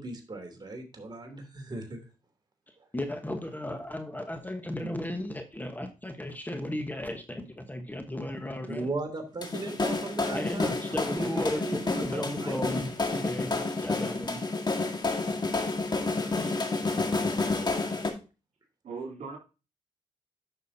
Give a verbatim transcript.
Peace Prize, right, Holland? Yeah, but uh, I, I think I'm gonna win. You know, I think I should. What do you guys think? I think I'm the winner already. You are the president of America. I am. So who was put it on the phone?